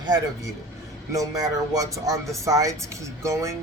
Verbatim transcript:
ahead of you. No matter what's on the sides, keep going.